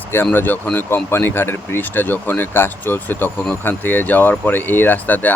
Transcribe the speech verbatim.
আজকে আমরা যখন ওই কোম্পানি ঘাটের ব্রিজটা যখন কাজ চলছে তখন ওখান থেকে যাওয়ার পরে এই রাস্তাতে